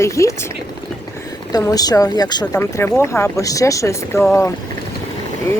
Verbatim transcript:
тому що якщо там тривога або ще щось, то